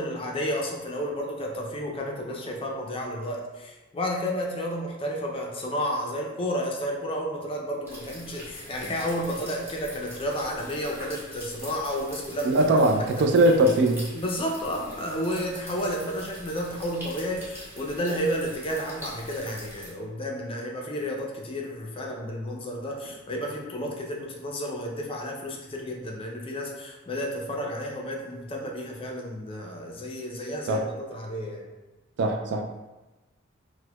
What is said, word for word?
العاديه اصلا في الاول برضو كانت ترفيه، وكانت الناس شايفاها مضيعه للوقت. وبعد كده بقت رياضه محترفه، بقت صناعه زي الكوره. يا اسطى الكوره اول ما طلعت برضو ما كانتش يعني، هي اول ما طلعت كده كانت رياضه عالميه وكانت صناعه والناس كلها لا طبعا كانت وسيله للترفيه بالظبط. اه واتحولت. فانا شايف ان ده التحول الطبيعي، وان ده اللي هيبقى الاتجاه العام بعد كده يعني قدام، ان هيبقى في رياضات كتير فعلا بالمنظر ده، وهيبقى في بطولات كتير بتتنظم وهيدفع عليها فلوس كتير جدا، لان في ناس بدات تتفرج عليها وبقت مهتمه بيها فعلا، زي زيها زي صح الرياضات العاديه يعني. صح صح